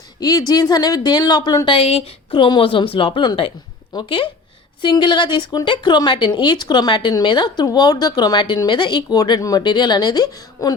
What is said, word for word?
ఈ జీన్స్ అనేవి దేని లోపల ఉంటాయి? క్రోమోజోమ్స్ లోపల ఉంటాయి. ఓకే, సింగిల్గా తీసుకుంటే క్రోమాటిన్, ఈచ్ క్రోమాటిన్ మీద త్రూ అవుట్ ద క్రోమాటిన్ మీద ఈ కోడెడ్ మెటీరియల్ అనేది ఉంటుంది.